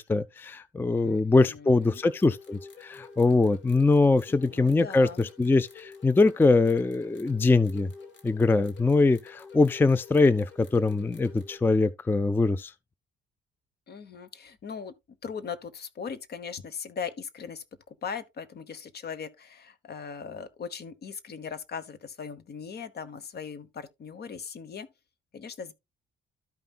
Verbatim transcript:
что, э, больше поводов сочувствовать. Вот. Но всё-таки мне Да. кажется, что здесь не только, э, деньги играют, но и общее настроение, в котором этот человек, э, вырос. Мгм. Ну, трудно тут спорить, конечно, всегда искренность подкупает, поэтому если человек, э, очень искренне рассказывает о своем дне, там, о своем партнёре, семье, конечно, з